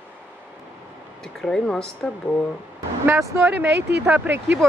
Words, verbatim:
Tikrai nuostabu. Mes norime eiti į tą prekybos